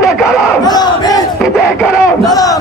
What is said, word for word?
Take it up! Take it up!